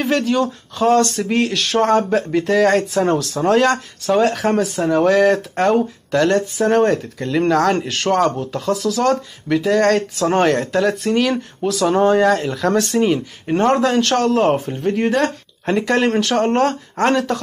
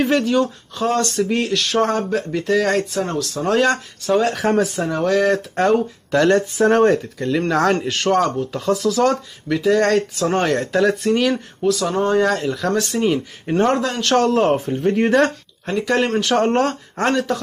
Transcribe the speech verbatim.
فيديو خاص بالشعب بتاعة ثانوي الصنايع سواء خمس سنوات أو ثلاث سنوات. اتكلمنا عن الشعب والتخصصات بتاعة صنايع الثلاث سنين وصنايع الخمس سنين. النهاردة إن شاء الله في الفيديو ده هنتكلم إن شاء الله عن التخصصات